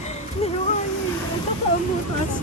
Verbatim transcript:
Hindi ko kaya. Nagkakamutas.